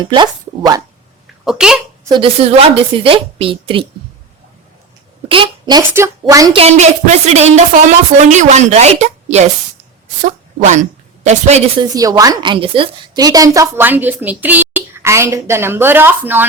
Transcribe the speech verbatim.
plus one. Okay, so this is what, this is a P three. Okay, next one can be expressed in the form of only one, right? Yes, so one. That's why this is here one, and this is three times of one gives me three, and the number of non